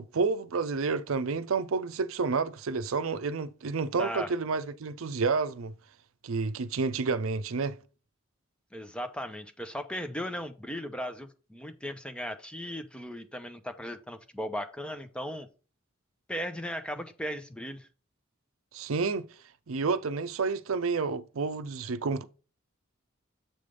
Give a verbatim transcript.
O povo brasileiro também está um pouco decepcionado com a seleção. Não, eles não, eles não estão com Tá, aquele mais com aquele entusiasmo que, que tinha antigamente, né? exatamente. O pessoal perdeu, né, um brilho. O Brasil muito tempo sem ganhar título e também não está apresentando um futebol bacana, então perde, né? Acaba que perde esse brilho. Sim, e outra, nem só isso também, o povo des- ficou